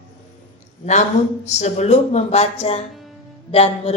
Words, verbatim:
Namun sebelum membaca dan